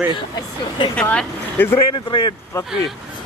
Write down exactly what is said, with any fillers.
I swear to God. It's rain, it's rain. Trust me.